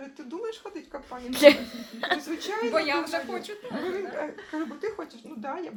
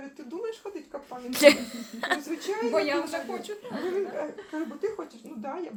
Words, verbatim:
Ти думаєш ходити копати? Ну, звичайно. Бо я вже хочу. Кажу, бо ти хочеш? Ну да, я